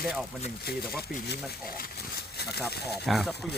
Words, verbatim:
ได้ออกมาหนึ่งปีแต่ว่าปีนี้มันออกนะครับออกจะเปลี่ยน